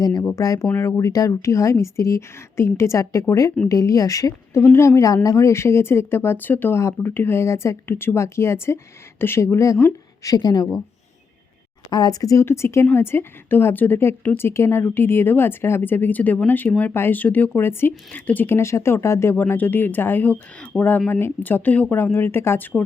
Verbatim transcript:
নেব। প্রায় পনেরো কুড়িটা রুটি হয়, মিস্ত্রি তিনটে চারটে করে ডেলি আসে। তো বন্ধুরা আমি রান্নাঘরে এসে গেছি, দেখতে পাচ্ছ। তো হাফ রুটি হয়ে গেছে, একটু কিছু বাকি আছে, তো সেগুলো এখন সেঁকে নেব। আর আজকে যেহেতু চিকেন হয়েছে তো ভাবছি ওদেরকে একটু চিকেন আর রুটি দিয়ে দেবো। আজকে হাবিজাবি কিছু দেবো না। সিময়ের পায়েস যদিও করেছি, তো চিকেনের সাথে ওটা দেবো না। যদি যাই হোক ওরা মানে যতই হোক ওরা আমাদের বাড়িতে কাজ করছে,